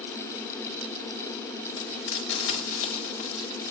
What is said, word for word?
(no speech)